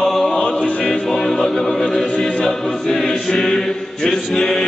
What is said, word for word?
Отче, Твой, благоволишься, вкусишь, честнее.